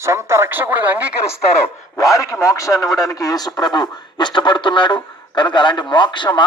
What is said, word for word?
సొంత రక్షకుడిగా అంగీకరిస్తారో వారికి మోక్షాన్ని ఇవ్వడానికి యేసు ప్రభు ఇష్టపడుతున్నాడు. కనుక అలాంటి మోక్ష